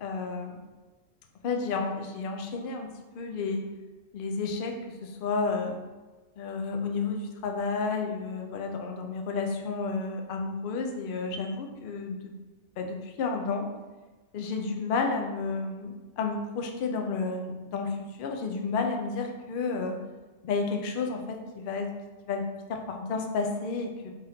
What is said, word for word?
Heu, en fait, j'ai en j'ai enchaîné un petit peu les les échecs, que ce soit, heu heu, au niveau du travail, heu, voilà, dans dans mes relations, heu, amoureuses et heu, j'avoue que de bah, depuis un an, j'ai du mal à me à me projeter dans le dans le futur. J'ai du mal à me dire que, heu, bah, il y a quelque chose, en fait, qui va qui qui va finir par bien se passer et que